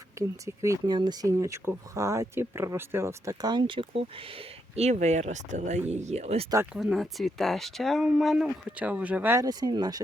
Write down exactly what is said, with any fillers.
В кінці квітня насіннячку в хаті, проростила в стаканчику і виростила її. Ось так вона цвіте ще у мене, хоча вже вересень, наше